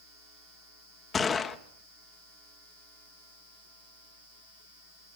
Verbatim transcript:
(no speech)